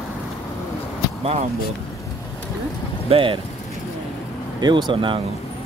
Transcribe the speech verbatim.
Mambo. Hmm? Bad. It was so nango.